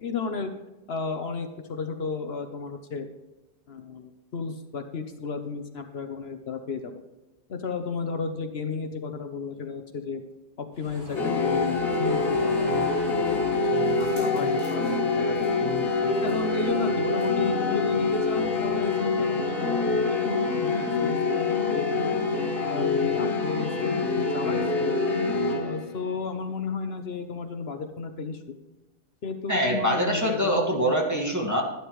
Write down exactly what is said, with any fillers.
এই ধরনের আহ, অনেক ছোট ছোট আহ, তোমার হচ্ছে টুলস বা কিটস গুলো তুমি স্ন্যাপড্রাগনের দ্বারা পেয়ে যাবে। তাছাড়াও তোমার ধরো যে গেমিং এর যে কথাটা বলবো সেটা হচ্ছে যে অপটিমাইজ একটা এখন এই জন্য আর কি মোটামুটি তুমি যদি নিতে চাও তাহলে সো আমার মনে হয় না যে তোমার জন্য বাজেট কোনো একটা ইস্যু, সেহেতু হ্যাঁ, তোমার বাজেট আসলে তো অত বড় একটা ইস্যু না।